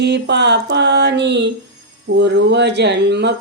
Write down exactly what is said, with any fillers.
पापानी पूर्वजन्म